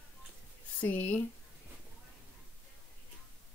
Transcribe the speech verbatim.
C,